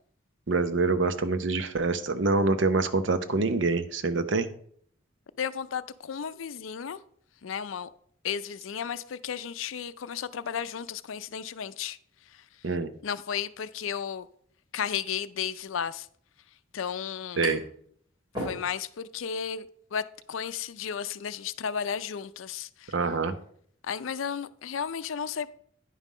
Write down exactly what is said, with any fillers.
O brasileiro gosta muito de festa. Não, não tenho mais contato com ninguém. Você ainda tem? Eu tenho contato com uma vizinha, né? Uma ex-vizinha, mas porque a gente começou a trabalhar juntas, coincidentemente. Hum, Não foi porque eu carreguei desde lá. Então, sei. foi mais porque coincidiu, assim, da gente trabalhar juntas. Aham. Aí, mas eu não- realmente eu não sei